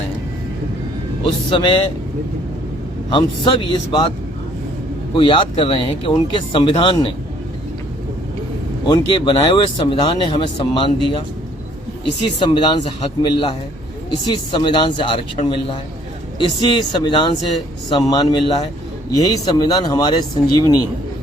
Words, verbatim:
उस समय हम सब इस बात को याद कर रहे हैं कि उनके संविधान ने, उनके बनाए हुए संविधान ने हमें सम्मान दिया। इसी संविधान से हक मिल रहा है, इसी संविधान से आरक्षण मिल रहा है, इसी संविधान से सम्मान मिल रहा है। यही संविधान हमारे संजीवनी है।